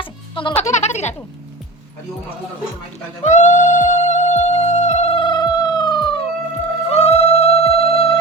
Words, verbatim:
Tonton lo. Tuh Bapak ketiga tuh. Ayo masuk terus main kita.